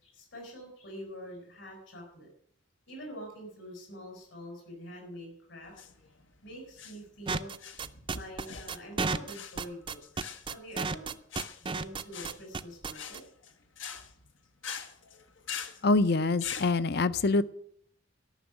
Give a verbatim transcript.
special flavored hot chocolate. Even walking through small stalls with handmade crafts makes me feel like uh, I'm part of the storybook. Have you ever been to a Christmas market? Oh yes, and I absolutely